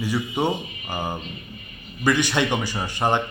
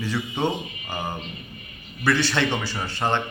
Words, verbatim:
নিযুক্ত British high commissioner সারা